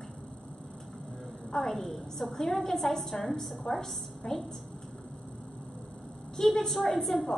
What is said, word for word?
Alrighty, so clear and concise terms, of course, right? Keep it short and simple.